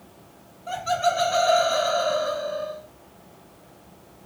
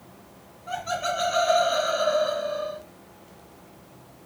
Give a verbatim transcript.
(no speech)